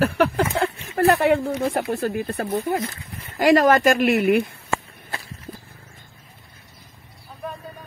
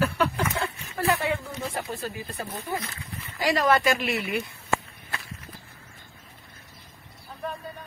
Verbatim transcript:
Wala kayang dulo sa puso dito sa bukid. Ayun na, water lily.